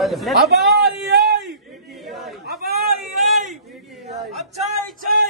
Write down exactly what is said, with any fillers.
Abari, abari, achai, achai.